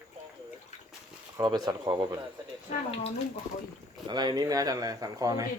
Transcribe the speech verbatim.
เขาไปสั่นคอว่าเป็นช่างเรานุ่มกว่าเขาอีกอะไรนี่นะอาจารย์อะไรสั่นคอไหม